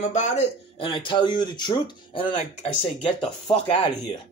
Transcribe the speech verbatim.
about it, and I tell you the truth, and then I, I say, get the fuck out of here.